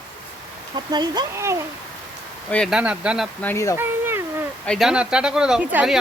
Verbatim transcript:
হাত নাড়িয়ে দাও। ওই ডান হাত ডান হাত নাড়িয়ে দাও। এই ডান হাত টাটা করে দাও।